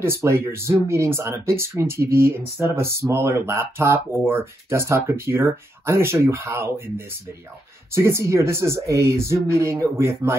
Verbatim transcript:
display your Zoom meetings on a big screen T V instead of a smaller laptop or desktop computer? I'm going to show you how in this video. So you can see here, this is a Zoom meeting with my